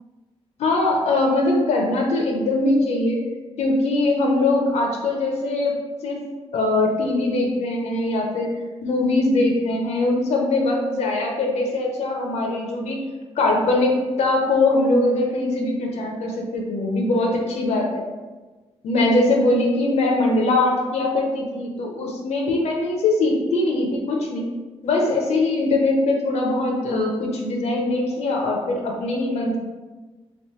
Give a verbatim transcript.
हाँ, अ, मतलब करना तो एकदम ही चाहिए, क्योंकि हम लोग आजकल जैसे सिर्फ टीवी देख रहे हैं या फिर मूवीज देख रहे हैं, उन सब में वक्त जाया करने से अच्छा हमारी जो भी काल्पनिकता को हम लोग अगर कहीं से भी प्रचार कर सकते तो वो भी बहुत अच्छी बात है। मैं जैसे बोली कि मैं मंडला आर्ट किया करती थी, तो उसमें भी मैं कहीं से सीखती नहीं थी, कुछ नहीं। बस ऐसे ही इंटरनेट पे थोड़ा बहुत अ, कुछ डिजाइन देख लिया और फिर अपने ही मन